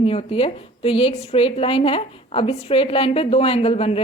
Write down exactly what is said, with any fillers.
नहीं होती है। तो ये एक स्ट्रेट लाइन है। अब इस स्ट्रेट लाइन पे दो एंगल बन रहे हैं।